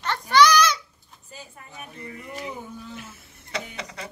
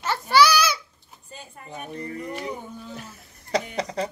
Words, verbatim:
Asik. Sik saya dulu.